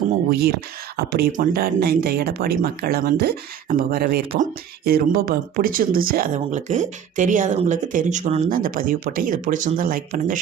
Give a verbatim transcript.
எல்லாத்துக்கும் உயிர் அப்படி கொண்டாடின இந்த எடப்பாடி மக்களை வந்து நம்ம வரவேற்போம். இது ரொம்ப பிடிச்சிருந்துச்சு. அதை உங்களுக்கு தெரியாதவங்களுக்கு தெரிஞ்சுக்கணுன்னு தான் இந்த பதிவு போட்டேன். இது பிடிச்சிருந்தால் லைக் பண்ணுங்கள்.